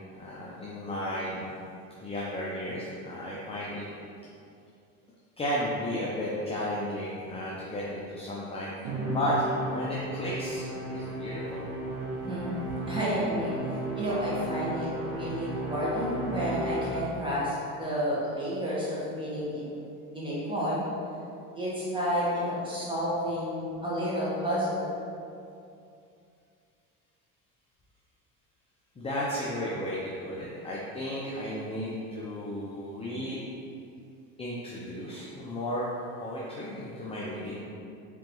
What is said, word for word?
uh, in my younger years. Uh, I find it can be a bit challenging uh, to get into sometimes, but when it clicks, it's beautiful. I agree. You know, I find it really rewarding when I can grasp the layers of meaning in in a poem. It's like, you know, solving a little puzzle. That's a great way to put it. I think I need to reintroduce more poetry into my reading.